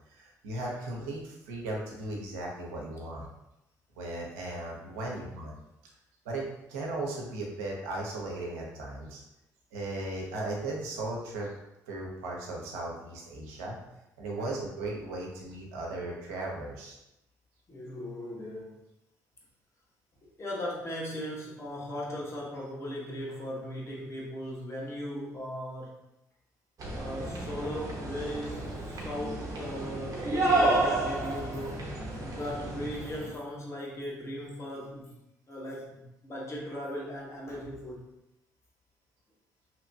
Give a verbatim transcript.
You have complete freedom to do exactly what you want, when and when you want. But it can also be a bit isolating at times. Eh, I I did a solo trip through parts of Southeast Asia, and it was a great way to meet other travelers. Yeah, that makes sense. Uh, hostels are probably great for meeting people when you are uh, solo. Very South uh, East Asia did you go? That region sounds like a dream for uh, like budget travel and amazing food.